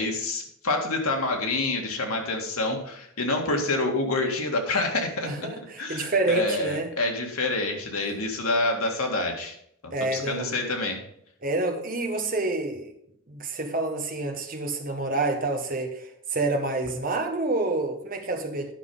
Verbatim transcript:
Mas o fato de estar magrinho, de chamar atenção, e não por ser o, o gordinho da praia. É diferente, é, né? É diferente, daí disso da, da saudade. Então, tô é, buscando isso aí também. É, não, e você, você falando assim, antes de você namorar e tal, você, você era mais magro ou como é que é a sua